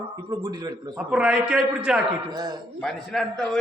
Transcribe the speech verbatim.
ఇప్పుడు గుడ్డి పెట్టుకున్నావు అప్పుడు రైకే ఇప్పుడు జాకెట్ మనిషిని అంతా